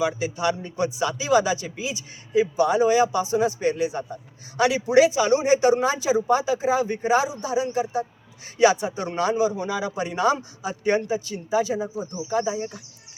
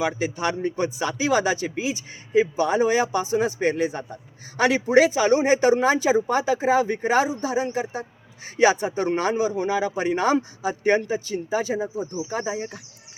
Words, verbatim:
वाढते. धार्मिक व जातीवादाचे बीज हे बालवयापासूनच पेरले जातात आणि पुढे चालून हे तरुणांच्या रूपात अकरा विकराळ रूप धारण करतात. याचा तरुणांवर होणारा परिणाम अत्यंत चिंताजनक व धोकादायक आहे.